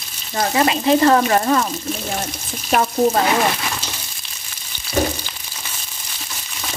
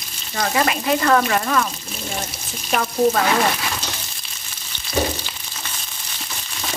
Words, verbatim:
Rồi các bạn thấy thơm rồi đúng không? Bây giờ mình sẽ cho cua vào luôn.